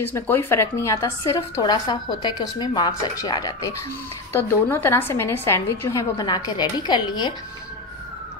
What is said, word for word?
इसमें कोई फ़र्क नहीं आता, सिर्फ थोड़ा सा होता है कि उसमें मार्क्स अच्छे आ जाते हैं। तो दोनों तरह से मैंने सैंडविच जो है वो बना के रेडी कर लिए।